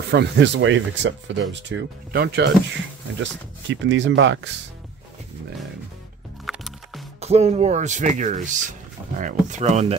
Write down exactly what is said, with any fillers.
from this wave except for those two. Don't judge. I'm just keeping these in box. And then Clone Wars figures. Alright, we'll throw in the